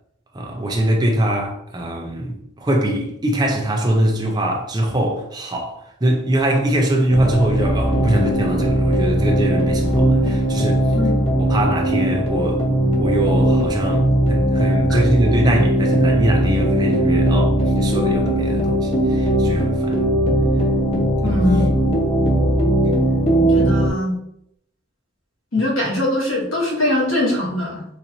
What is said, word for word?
呃，我现在对他，嗯，会比一开始他说那句话之后好。那因为他一开始说那句话之后，我就觉得，哦，我不想再见到这个人，我觉得这个这个人没什么好的，就是我怕哪天我我又好像很很真心的对待你，但是哪你哪天又开始里面哦，你说的有的别的东西，就觉得很烦。嗯，我觉得你这感受都是都是非常正常的。